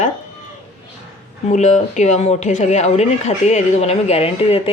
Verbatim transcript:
मुलं किंवा मोठे सगळे आवडीने खातील याची तुम्हाला मी गॅरंटी देते.